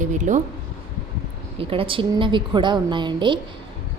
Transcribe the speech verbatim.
వీళ్ళు ఇక్కడ చిన్నవి కూడా ఉన్నాయండి.